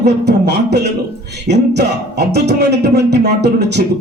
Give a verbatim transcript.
గొప్ప మాటలను ఎంత అద్భుతమైనటువంటి మాటలను చెబుతూ